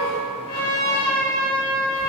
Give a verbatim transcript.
(no speech)